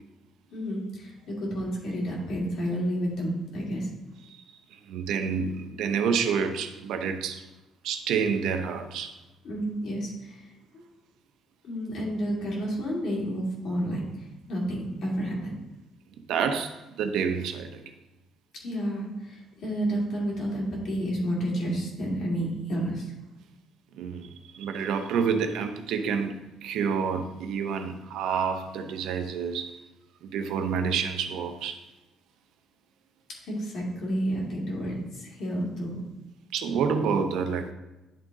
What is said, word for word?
The good ones carry that pain silently with them, I guess. Then they never show it, but it's stay in their hearts. Yes. Mm, and the careless one, they move on like nothing ever happened. That's the devil side again. Yeah, a doctor without empathy is more dangerous than any illness. But a doctor with the empathy can cure even half the diseases before medicines works. Exactly, I think the words heal too. So what about the like